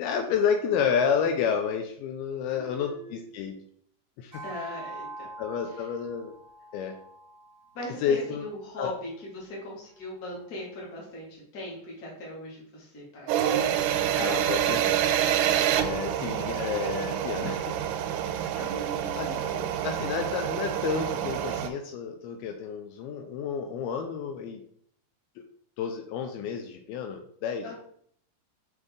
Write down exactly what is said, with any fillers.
É, apesar que não, era legal, mas tipo, não é eu não tinha skate. Ah, então. Estava estava na é. Mas você tem, Você assim, um hã. hobby que você conseguiu manter por bastante tempo e que até hoje você pratica? Assim, eh, na verdade tá não é tanto tempo assim, eu sou tô o quê? Eu tenho uns um um um ano e doze onze meses de piano? dez?